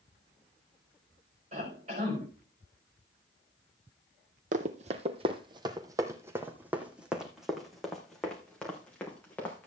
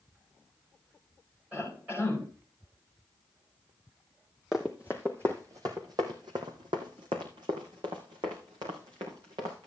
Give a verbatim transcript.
(no speech)